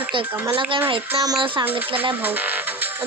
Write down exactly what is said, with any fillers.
का मला काय माहित नाही, आम्हाला सांगितलेलं आहे भाऊ.